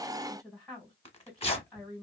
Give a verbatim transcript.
into the house. The cat I remember